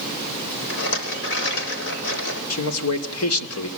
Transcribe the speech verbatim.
She must wait patiently.